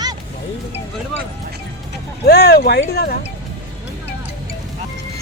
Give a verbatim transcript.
white కదా